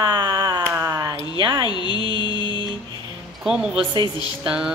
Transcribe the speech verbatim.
Ah, e aí? Como vocês estão?